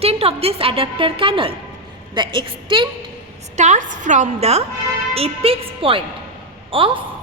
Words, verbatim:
extent of this adductor canal? The extent starts from the apex point of